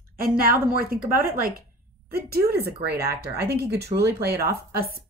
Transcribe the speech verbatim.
And now the more I think about it, like, the dude is a great actor. I think he could truly play it off,